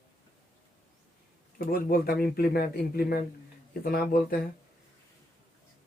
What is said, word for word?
रोज बोलते हम implement implement इतना बोलते हैं।